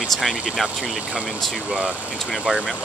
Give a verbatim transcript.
Anytime you get an opportunity to come into uh, into an environment